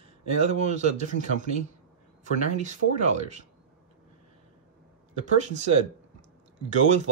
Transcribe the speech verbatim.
And the other one was a different company for ninety-four dollars. The person said, go with